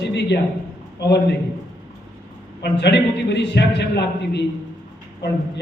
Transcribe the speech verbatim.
સીધી ગયા પવનને પણ જડીબુટી બધી સેમ સેમ લાગતી હતી પણ